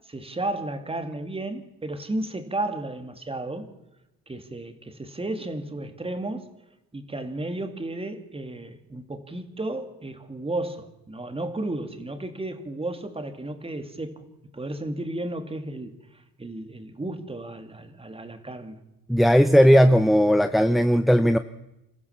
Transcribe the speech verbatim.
sellar la carne bien, pero sin secarla demasiado, que se, que se selle en sus extremos y que al medio quede eh, un poquito eh, jugoso, no, no crudo, sino que quede jugoso para que no quede seco, y poder sentir bien lo que es el, el, el gusto a, a, a, la, a la carne. Ya ahí sería como la carne en un término